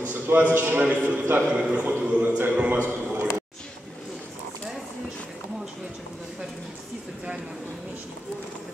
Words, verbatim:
Ситуація, що навіть депутати не приходили на це громадське обговорення. Сесії, щоб якомога швидше були затверджені всі соціально-економічні